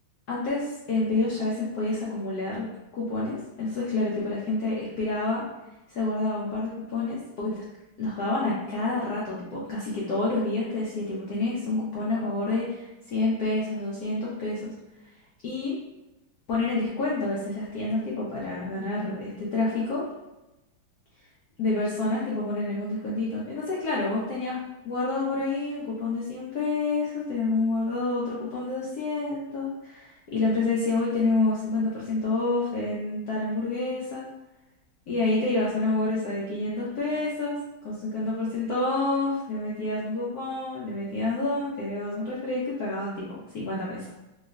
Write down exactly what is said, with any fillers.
Antes el pedido ya a veces podías acumular cupones, entonces claro, tipo la gente esperaba, se guardaba un par de cupones, porque te- nos daban a cada rato, tipo casi que todos los días te decía, tipo, tenés un cupón a favor de cien pesos, doscientos pesos, y poner en descuento a veces las tiendas, tipo para ganar este tráfico de personas, tipo poner algún descuentito. Entonces claro, vos tenías guardado por ahí un cupón de cien pesos, teníamos guardado otro cupón de doscientos. Y la empresa decía, hoy tenemos cincuenta por ciento off en tal hamburguesa. Y ahí te ibas a una hamburguesa de quinientos pesos, con cincuenta por ciento off, le metías un cupón, le metías dos, te llevabas un refresco y pagabas tipo cincuenta pesos.